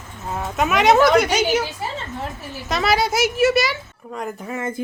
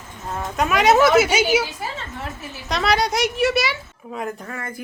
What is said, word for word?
હા તમારે શું થઈ ગયું તમારે થઈ ગયું બેન અમારે ધાણાજી